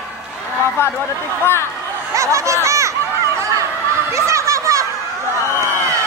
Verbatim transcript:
Wafa dua detik, Pak. Ya, Pak bisa. Bisa, Wafa.